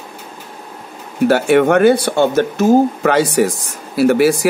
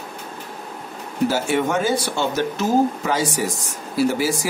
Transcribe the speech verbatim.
the average of the two prices in the base year